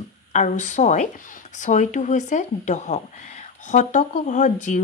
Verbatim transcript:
আৰু ছয় ছয়টো হৈছে দশক শতক ঘৰত জিৰ'